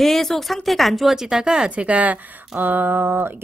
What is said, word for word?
계속 상태가 안 좋아지다가 제가 어